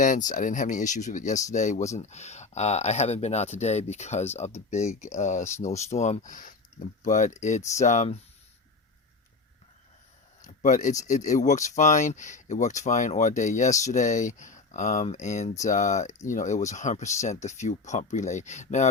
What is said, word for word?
I didn't have any issues with it yesterday. Wasn't uh, I haven't been out today because of the big uh, snowstorm, but it's um, but it's it, it works fine. It worked fine all day yesterday, um, and uh, you know, it was one hundred percent the fuel pump relay. Now